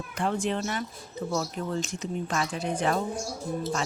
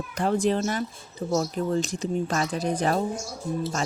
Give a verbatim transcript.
কোথাও যেও না। তো বরকে বলছি তুমি বাজারে যাও,